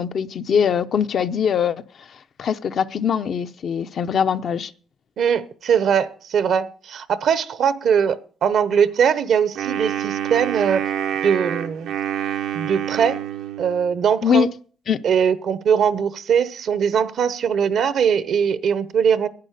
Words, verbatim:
On peut étudier, euh, comme tu as dit, euh, presque gratuitement et c'est, c'est un vrai avantage. Mm, c'est vrai, c'est vrai. Après, je crois que en Angleterre, il y a aussi des systèmes euh, de, de prêts, euh, d'emprunts Oui. Mm. euh, qu'on peut rembourser. Ce sont des emprunts sur l'honneur et, et, et on peut les rembourser.